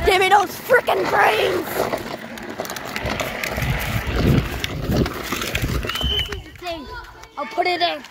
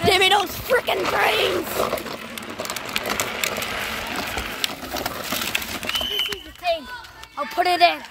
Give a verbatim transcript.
Give me those frickin' brains! This is the thing. I'll put it in.